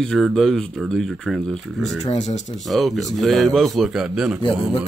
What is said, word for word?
These are those, or these are transistors. These right are transistors. Oh, okay, they both look identical. Yeah, they look